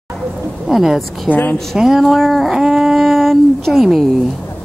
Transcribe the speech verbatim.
And it's Karen Chandler and Jamie.